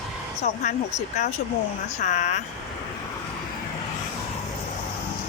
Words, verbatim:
สองพันหกสิบเก้า ชั่วโมงนะคะ